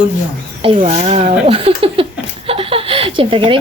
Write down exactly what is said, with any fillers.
Ay, wow. Siyempre,